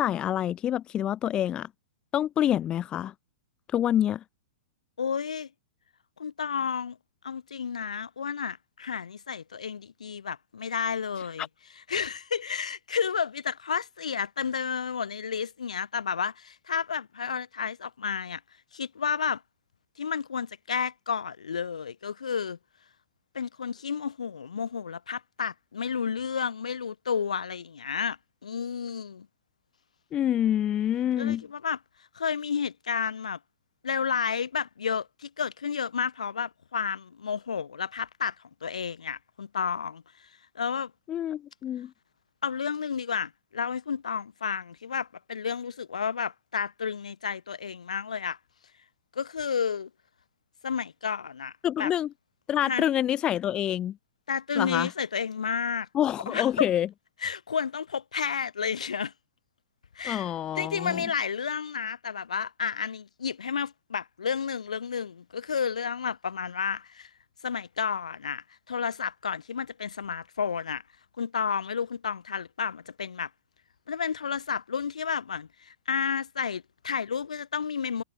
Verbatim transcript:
สัยอะไรที่แบบคิดว่าตัวเองอะต้องเปลี่ยนไหมคะทุกวันเนี้ยอุ้ยคุณตองเอาจริงนะอ้วนอะหานิสัยตัวเองดีๆแบบไม่ได้เลยคือแบบมีแต่ข้อเสียเต็มเต็มไปหมดในลิสต์เงี้ยแต่แบบว่าถ้าแบบ prioritize ออกมาเนี่ยคิดว่าแบบที่มันควรจะแก้ก่อนเลยก็คือเป็นคนขี้โมโหโมโหแล้วพับตัดไม่รู้เรื่องไม่รู้ตัวอะไรอย่างเงี้ยอืม อืก็เลยคิดมว่าแบบเคยมีเหตุการณ์แบบเลวร้ายแบบเยอะที่เกิดขึ้นเยอะมากเพราะแบบความโมโหและภาพตัดของตัวเองอ่ะคุณตองแล้วแบบอืมอืมเอาเรื่องหนึ่งดีกว่าเล่าให้คุณตองฟังที่แบบเป็นเรื่องรู้สึกว่าแบบตาตรึงในใจตัวเองมากเลยอ่ะก็คือสมัยก่อนอ่ะแบบคือแป๊บนึงตราตฮะรึงในนิสัยตัวเองตาตรึเหรอคะงในนิสัยตัวเองมาก โอโอเค ควรต้องพบแพทย์อะไรอย่างเงี้ย อ๋อจริงๆมันมีหลายเรื่องนะแต่แบบว่าอ่ะอันนี้หยิบให้มาแบบเรื่องหนึ่งเรื่องหนึ่งก็คือเรื่องแบบประมาณว่าสมัยก่อนอ่ะโทรศัพท์ก่อนที่มันจะเป็นสมาร์ทโฟนอ่ะคุณตองไม่รู้คุณตองทันหรือเปล่ามันจะเป็นแบบมันจะเป็นโทรศัพท์รุ่นที่แบบเหมือนอ่าใส่ถ่ายรูปก็จะต้องมีเมม